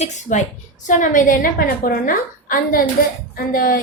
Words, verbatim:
Six Y. So நம்ம இதை என்ன பண்ண போகிறோம்னா அந்த அந்த அந்த